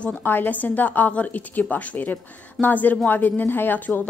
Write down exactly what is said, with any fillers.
ailəsində ağır itki baş verib. Nazir müavininin həyat yoldaşı